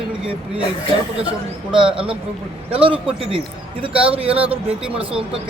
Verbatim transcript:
Free ಕೂಡ ಅಲ್ಲಂ ಎಲ್ಲರೂ ಕೊಟ್ಟಿದ್ದೀವಿ. ಇದಕ್ಕಾದರೂ ಏನಾದರೂ ಭೇಟಿ ಮಾಡಿಸುವಂಥ